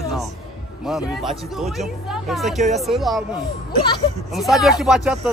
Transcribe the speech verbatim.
Não. Mano, me bate todo dia. Esse aqui eu ia ser lá, mano. Eu não sabia que batia tanto.